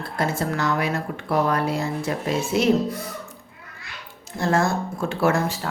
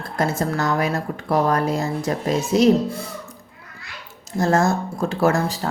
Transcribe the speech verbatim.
కనీసం నావైనా కుట్టుకోవాలి అని చెప్పేసి అలా కుట్టుకోవడం స్టార్ట్